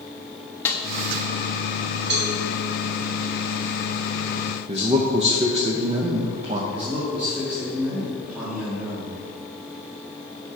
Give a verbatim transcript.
His look was fixed again upon him. His look was fixed again upon him.